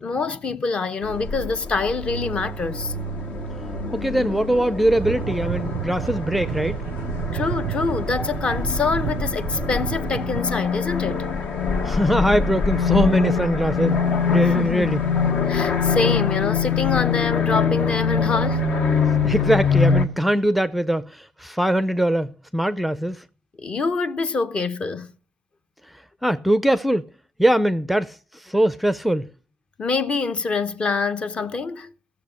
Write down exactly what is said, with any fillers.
Most people are, you know, because the style really matters. Okay, then what about durability? I mean, glasses break, right? True, true. That's a concern with this expensive tech inside, isn't it? I've broken so many sunglasses. Re- Really. Same, you know, sitting on them, dropping them, and all. Exactly. I mean, can't do that with a five hundred dollars smart glasses. You would be so careful. Ah, too careful. Yeah, I mean, that's so stressful. Maybe insurance plans or something.